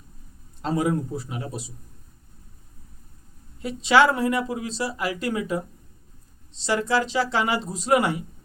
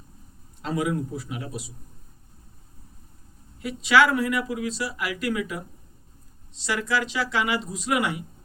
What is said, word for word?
आमरण उपोषणाला बसू. हे चार महिन्यापूर्वीचं अल्टिमेटम सरकारच्या कानात घुसलं नाही